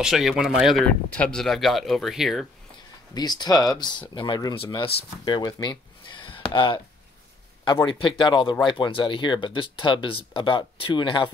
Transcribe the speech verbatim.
I'll show you one of my other tubs that I've got over here. These tubs, and my room's a mess, bear with me. Uh, I've already picked out all the ripe ones out of here, but this tub is about two and a half